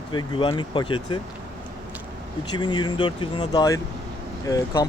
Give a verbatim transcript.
ve güvenlik paketi iki bin yirmi dört yılına dair e, kamp